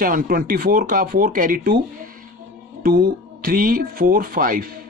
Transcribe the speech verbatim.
Seven, twenty four का four carry to, to three four five.